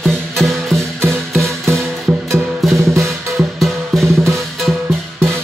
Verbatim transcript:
(no speech)